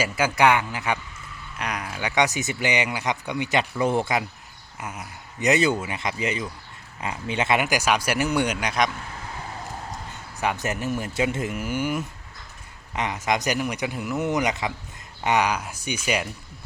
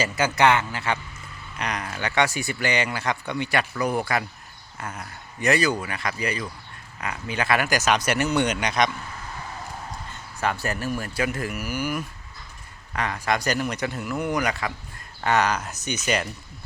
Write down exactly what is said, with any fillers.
แสนกลางๆนะครับอ่าแล้วก็สี่สิบแรงนะครับก็มีจัดโปรกันอ่าเยอะอยู่นะครับเยอะอยู่อ่ามีราคาตั้งแต่ สามแสนหนึ่งหมื่น นะครับ สามแสนหนึ่งหมื่น จนถึงอ่า สามแสนหนึ่งหมื่น จนถึงนู่นแหละครับอ่า สี่แสน